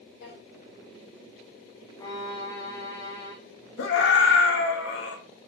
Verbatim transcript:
(no speech)